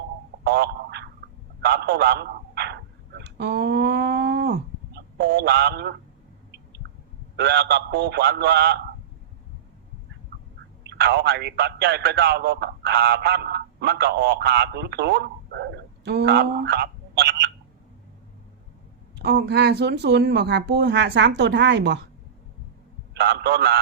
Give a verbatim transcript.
ออกสามตัวหลังอ๋อตัวหลังแล้วกับปูฝันว่าเขาให้ปัจจัยไปดาวรถหาพันมันก็ออกหาศูนย์ศูนย์ครับครับออกหาศูนย์ศูนย์บอกค่ะปูหาสามตัวท้ายบ่สามตัวหลัง